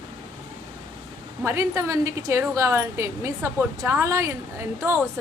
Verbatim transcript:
మరింత మందికి చేరువ కావాలంటే మీ సపోర్ట్ చాలా ఎంతో అవసరం.